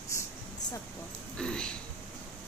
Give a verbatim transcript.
सबको।